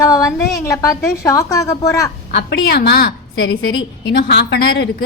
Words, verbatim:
அவ வந்து எங்களை பார்த்து ஷாக் ஆக போறா. அப்படியாமா? சரி சரி, இன்னும் ஹாஃப் அன் ஹவர் இருக்கு,